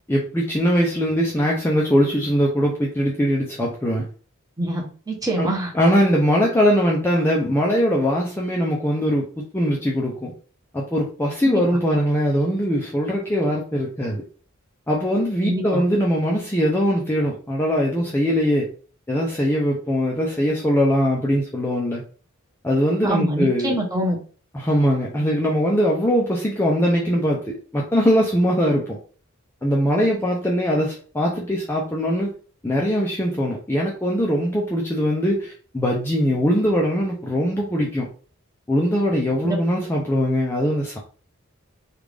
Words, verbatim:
எப்படி சின்ன வயசுலேருந்தே ஸ்நாக்ஸ் எங்கேயாச்சும் ஒளிச்சு வச்சிருந்தா கூட போய் திருடி திருடி எடுத்து சாப்ட்டுருவேன். அ நிச்சயமா. ஆனா இந்த மழைக்காலம்னு வந்துட்டா, இந்த மழையோட வாசமே நமக்கு வந்து ஒரு புத்துணர்ச்சி குடுக்கும். அப்போ ஒரு பசி வரும் கண்டிப்பா. பாருங்களேன், அது வந்து சொல்றதுக்கே வார்த்தை இருக்காது. அப்போ வந்து வீட்ல கண்டிப்பா. வந்து நம்ம மனசு ஏதோ ஒண்ணு தேடும். "அடடா! எதுவும் செய்யலையே, ஏதாவது செய்ய வைப்போம், ஏதாவது செய்ய சொல்லலாம்." அப்படின்னு சொல்லுவோம்ல. அது வந்து ஆமா. நமக்கு நிச்சயமா தோணும். ஆமாங்க. அதுக்கு நம்ம வந்து அவ்ளோ பசிக்கும் அந்த அன்னைக்குன்னு பார்த்து. மத்த நாள்லாம் சும்மா தான் இருப்போம். அந்த மழைய பார்த்தோனே, அத ஸ் பார்த்துட்டே சாப்பிடணும்னு நெறைய விஷயம் தோணும். எனக்கு வந்து ரொம்ப புடிச்சது வந்து பஜ்ஜிங்க. உளுந்த வடைனா எனக்கு ரொம்ப புடிக்கும். உளுந்த வடை எவ்வளோ சிறப்பு. வேணாலும் சாப்பிடுவேங்க. அதுவும் இந்த சா